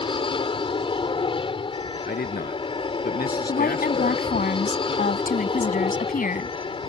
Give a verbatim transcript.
I did not. But Missus White and black forms of two inquisitors appeared.